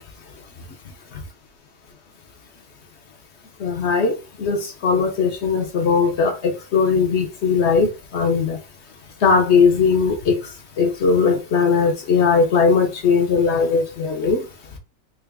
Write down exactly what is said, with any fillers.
Uh, hi, this conversation is about uh, exploring deep sea life and uh, stargazing, ex- exoplanet planets, A I, climate change, and language learning.